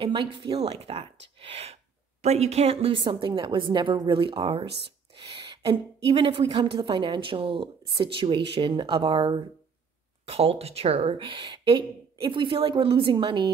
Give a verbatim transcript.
It might feel like that. But you can't lose something that was never really ours. And even if we come to the financial situation of our culture, it if we feel like we're losing money,